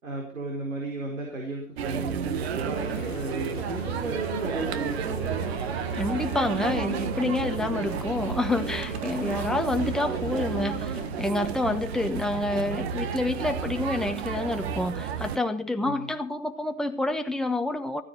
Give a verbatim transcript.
அப்புறம் இந்த மாதிரி வந்தால் கையெழுத்து கண்டிப்பாங்க. எப்படிங்க இல்லாமல் இருக்கும்? யாராவது வந்துட்டா போதுங்க. எங்கள் அத்தை வந்துட்டு நாங்கள் வீட்டில் வீட்டில் எப்படிங்க நைட்டில் தாங்க இருப்போம். அத்தை வந்துட்டு, "அம்மா வந்துட்டாங்க, போம்மா போம்மா போய் புடவைய கட்டிட்டு வாம்மா, ஓடும்மா ஓடு."